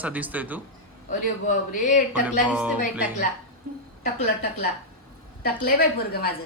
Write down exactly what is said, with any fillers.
असा दिसतोय तू? अरे बाप रे, टकला दिसतोय बाई, टकला टकला टकला टकलंय बाई पोरग माझं.